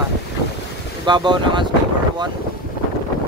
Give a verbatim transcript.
Ibabaw ng Aspen one.